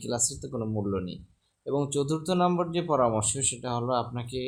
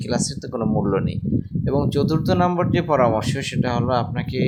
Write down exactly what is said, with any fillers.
ক্লাসের তো কোনো মূল্য নেই। এবং চতুর্থ নম্বর যে পরামর্শ সেটা হলো আপনাকে